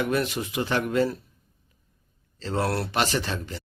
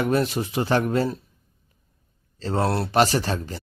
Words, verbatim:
থাকবেন, সুস্থ থাকবেন এবং পাশে থাকবেন।